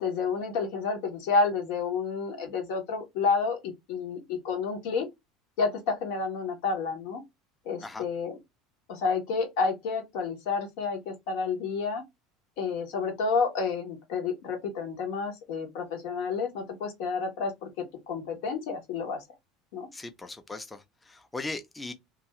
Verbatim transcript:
desde una inteligencia artificial, desde, un, desde otro lado, y, y, y con un clic ya te está generando una tabla, ¿no? Este, o sea, hay que, hay que actualizarse, hay que estar al día, eh, sobre todo, eh, te repito, en temas eh, profesionales, no te puedes quedar atrás porque tu competencia sí lo va a hacer, ¿no? Sí, por supuesto. Oye, y